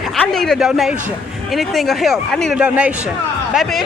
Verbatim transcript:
I need a donation. Anything will help. I need a donation. Baby,